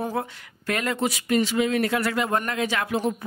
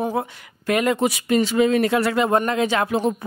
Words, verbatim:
को पहले कुछ पिंस में भी निकल सकता है, वरना गाइस आप लोगों को